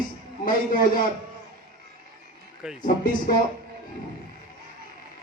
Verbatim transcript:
मई दो हजार छब्बीस को